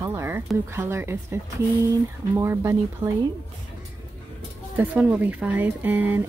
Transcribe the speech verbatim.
color. Blue color is fifteen. More bunny plates. This one will be five, and